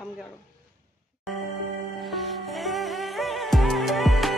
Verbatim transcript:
Come girl.